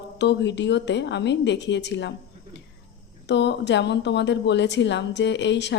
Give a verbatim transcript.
গত ভিডিওতে আমি দেখিয়েছিলাম। তো যেমন তোমাদের বলেছিলাম যে এই